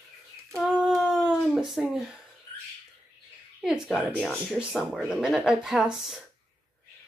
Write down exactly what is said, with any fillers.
Oh, I'm missing. It's got to be on here somewhere. The minute I pass